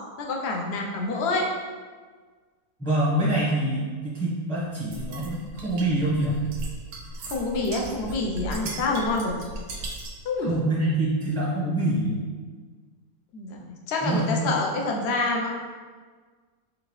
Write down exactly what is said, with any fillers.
nó có cả nạc cả mỡ ấy. Vâng, bên này thì cái thịt ba chỉ thì nó không có bì đâu chị ạ. Không có bì á, không có bì thì ăn sao mà ngon được. Không, bên này thịt thịt lợn không có bì. Chắc là người ta sợ cái phần da nó